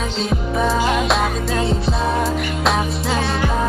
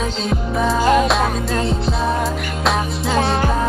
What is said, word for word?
Nag-iba, bakit nag-iba, bakit nag-iba?